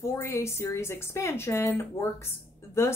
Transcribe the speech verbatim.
Fourier series expansion works the